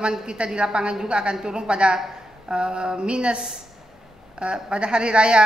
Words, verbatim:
Teman kita di lapangan juga akan turun pada uh, minus uh, pada hari raya